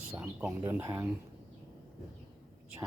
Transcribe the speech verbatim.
สามกล่องเดินทาง